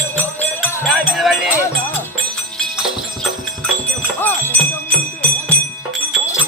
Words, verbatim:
(no speech)